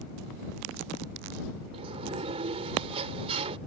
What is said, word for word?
(no speech)